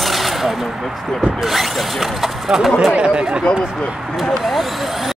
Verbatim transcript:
Oh, no, that's flipping there. You got to get one. Double flip.